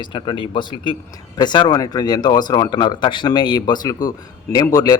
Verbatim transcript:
చేసినటువంటి ఈ బస్సులకి ప్రచారం అనేటువంటిది ఎంతో అవసరం అంటున్నారు. తక్షణమే ఈ బస్సులకు నేమ్ బోర్డులు